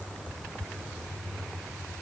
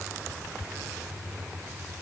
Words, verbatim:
(no speech)